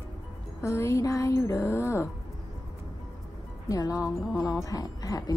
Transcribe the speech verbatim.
เฮ้ยได้อยู่เด้อเดี๋ยวลองลองลองแผลแผลเป็น